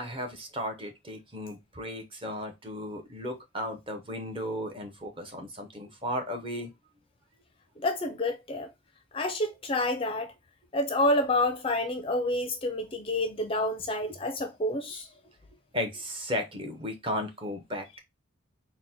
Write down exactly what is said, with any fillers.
I have started taking breaks uh, to look out the window and focus on something far away. That's a good tip. I should try that. It's all about finding a ways to mitigate the downsides, I suppose. Exactly, we can't go back